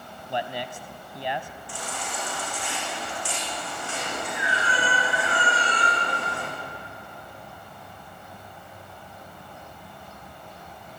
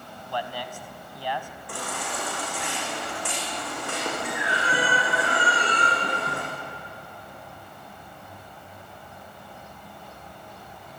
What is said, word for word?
What next? He asked.